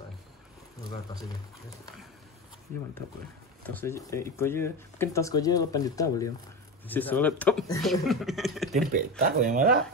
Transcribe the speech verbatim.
Enggak tas aja. Iya mantap ya. Tas aja, eh, ikut aja. Mungkin tas aja delapan juta beli. Si laptop. Tempe tahu yang mana?